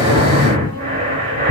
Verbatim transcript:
(no speech)